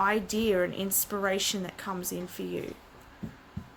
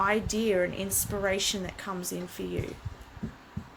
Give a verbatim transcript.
idea and inspiration that comes in for you.